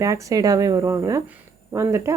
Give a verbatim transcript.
back சைடாகவே வருவாங்க வந்துட்டு